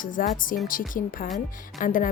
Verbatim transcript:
that same chicken pan, and then I'm